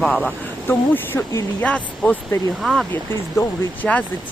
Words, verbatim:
Тому що Ілля спостерігав якийсь довгий час за